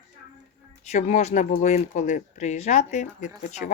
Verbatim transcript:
щоб можна було інколи приїжджати, відпочивати.